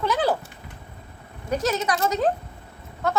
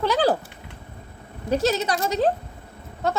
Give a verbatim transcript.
খুলে গেল, দেখি এদিকে তাকাও দেখি।